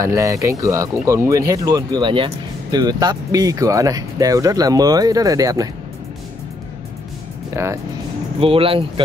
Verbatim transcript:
Là cánh cửa cũng còn nguyên hết luôn quý bạn nhé. Từ tắp bi cửa này đều rất là mới, rất là đẹp này. Đấy. Vô lăng